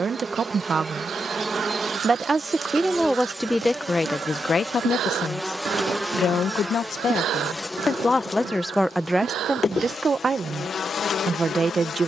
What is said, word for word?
burned the cotton farthing. But as the queen-in-law was to be decorated with great magnificence, Rome could not spare her. His last letters were addressed from Episcopal Island, and were dated July